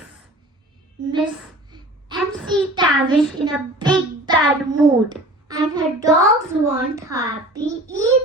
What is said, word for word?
Miss M C Tavish in a big bad mood, and her dogs weren't happy either.